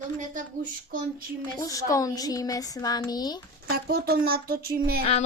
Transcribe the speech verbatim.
Dobre, tak už skončíme, už s vami. Už skončíme s vami. Tak potom natočíme... Áno.